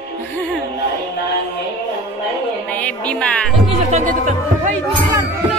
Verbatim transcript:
Này Bima.